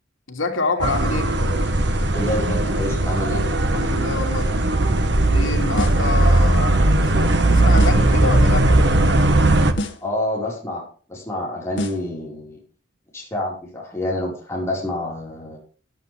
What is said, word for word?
ازيك يا عمر عامل ايه؟ الحمد لله ازيك يا يوسف عامل ايه؟ الحمد لله والله تمام. ايه النهارده بتسمع اغاني وكده ولا لا؟ اه بسمع بسمع اغاني شعبي في احيانا، وفي احيانا بسمع